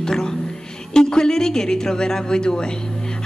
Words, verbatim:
In quelle righe ritroverà voi due,